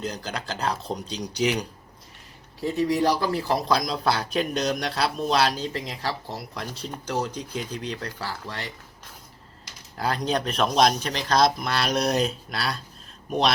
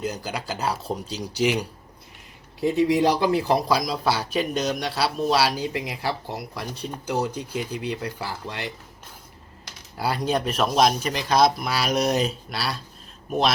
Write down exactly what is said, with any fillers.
เดือนกรกฎาคมจริงๆ เค ที วี เราก็มีของขวัญมาฝากเช่นเดิมนะครับเมื่อวานนี้เป็นไงครับของขวัญชิ้นโตที่ เค ที วี ไปฝากไว้นะเงียบไปสองวันใช่ไหมครับมาเลยนะเมื่อวาน